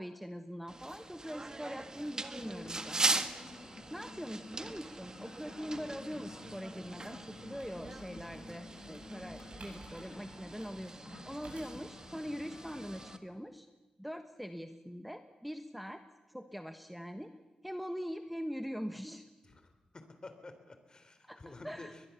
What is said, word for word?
hiç en azından falan çok öyle spor yaptığını düşünmüyorum ben. Ne yapıyormuş biliyor musun? O protein barı alıyormuş spora girmeden. Satılıyor ya o şeylerde, e, para verip böyle makineden alıyorsun. Onu alıyormuş, sonra yürüyüş bandına çıkıyormuş. dört seviyesinde bir saat, çok yavaş yani. Hem onu yiyip hem yürüyormuş.